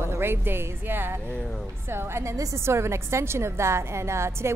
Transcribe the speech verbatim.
On the rave days, yeah. Damn. So, and then this is sort of an extension of that, and uh, today